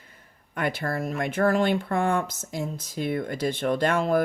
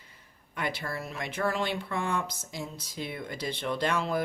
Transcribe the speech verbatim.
I turned my journaling prompts into a digital download